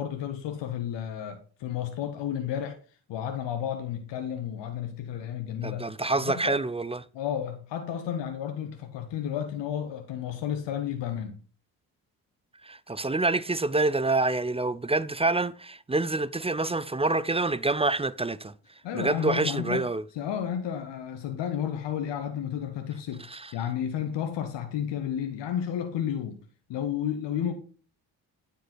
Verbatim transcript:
برضه كده بالصدفه في ال- في المواصلات اول امبارح، وقعدنا مع بعض ونتكلم وقعدنا نفتكر الايام طب ده الجميله. انت حظك حتى حلو والله. اه حتى اصلا يعني برضه انت فكرتني دلوقتي ان هو كان موصل لي السلام ليك بامان. طب سلمنا عليك كتير صدقني، ده انا يعني لو بجد فعلا ننزل نتفق مثلا في مرة كده ونتجمع احنا التلاتة. ايوه يا بجد عم ماشي، ما وحشني ابراهيم انت قوي. اه يعني انت آه، صدقني برضه حاول ايه على قد ما تقدر كده تفصل، يعني فاهم توفر ساعتين كده بالليل، يعني مش هقول لك كل يوم، لو لو يوم